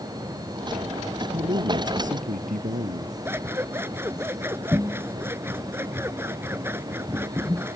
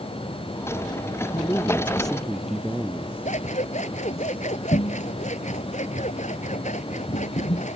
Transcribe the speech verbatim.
Canadians are simply devalued.